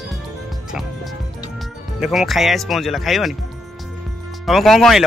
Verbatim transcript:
देख मो खाई पहुँचला खाइबनी तुम कौन कौन